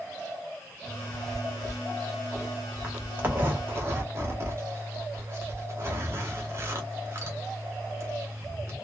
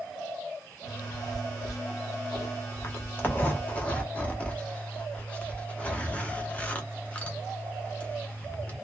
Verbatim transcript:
(no speech)